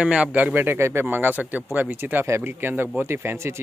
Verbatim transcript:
में आप घर बैठे कहीं पे मंगा सकते हो। पूरा विचित्रा फैब्रिक के अंदर बहुत ही फैंसी चीज